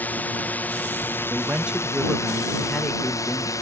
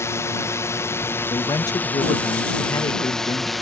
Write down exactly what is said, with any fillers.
We went to the riverbank and had a good dinner.